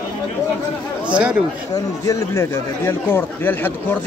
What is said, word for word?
سالوش سالوش ديال البلاد هذا ديال كورد ديال حد كورد